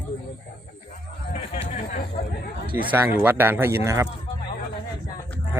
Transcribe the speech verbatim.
ที่สร้างอยู่วัดด่านพระอินทร์นะครับ